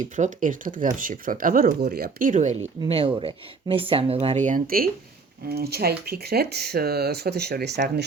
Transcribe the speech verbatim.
შიფროთ, ერთად გავშიფროთ. აბა როგორია? პირველი, მეორე, მესამე ვარიანტი. ჩაიფიქრეთ, სხვათა შორის აღნიშნული